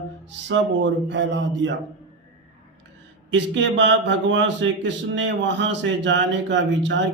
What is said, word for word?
सब ओर फैला दिया। इसके बाद भगवान श्री कृष्ण ने वहां से जाने का विचार